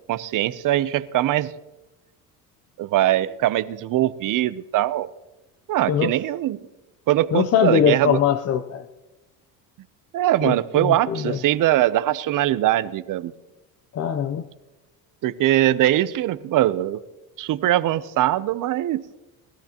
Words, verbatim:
consciência, a gente vai ficar mais vai ficar mais desenvolvido e tal. Ah, eu que não, nem eu, quando eu não sabia a guerra da informação, do... cara. É, mano, foi o ápice, eu sei da, da racionalidade, digamos. Caramba. Porque daí eles viram que, mano, super avançado, mas